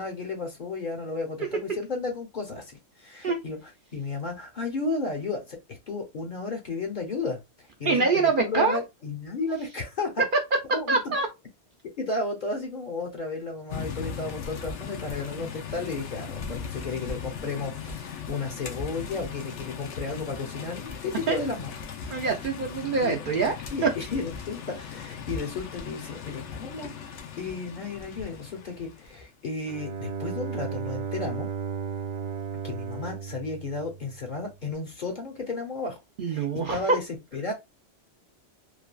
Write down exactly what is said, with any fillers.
ah, ¿qué le pasó? Ya no lo voy a contestar, porque siempre anda con cosas así. Y, yo, y mi mamá, ayuda, ayuda. O sea, estuvo una hora escribiendo ayuda. ¿Y, ¿Y nadie lo pescaba? Y nadie lo pescaba. Y estábamos todos así como otra vez la mamá y todo, estábamos todos trabajando para que no contestar. Le dije, ah, no, ¿se quiere que le compremos una cebolla o quiere que le compre algo para cocinar? ¿Qué tipo de la mamá? Ah, ya, estoy por de esto, ¿ya? Y, y resulta, y resulta que dice, pero ¿cómo? Eh, nadie me ayuda. Y resulta que eh, después de un rato nos enteramos que mi mamá se había quedado encerrada en un sótano que tenemos abajo. No. Y estaba desesperada.